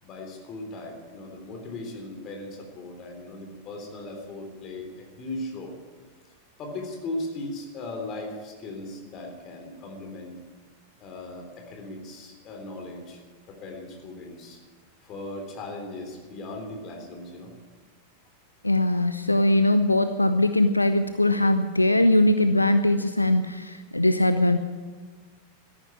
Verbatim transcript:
by school time. You know, the motivation, parent support, and you know, the personal effort play a huge role. Public schools teach uh, life skills that can complement uh, academics uh, knowledge, preparing students for challenges beyond the classrooms. You know. Yeah, so you know both public and private school have their unique advantages and disadvantages.